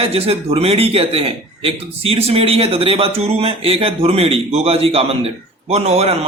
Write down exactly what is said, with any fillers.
जिसे धुरमेड़ी कहते हैं। एक तो शीर्ष मेड़ी है ददरेबा चूरू में, एक है धुरमेड़ी गोगा जी का मंदिर, वो नौहर हनुमान